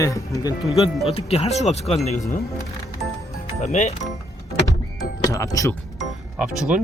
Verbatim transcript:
그러니까 이건 어떻게 할 수가 없을 것 같네 이것은. 그다음에 자 압축. 압축은